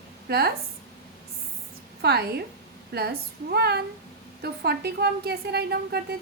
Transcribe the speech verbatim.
Plus five plus one. तो forty को हम कैसे राइट डाउन करते थे?